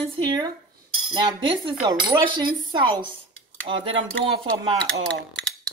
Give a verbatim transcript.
here. Now this is a Russian sauce uh, that I'm doing for my uh,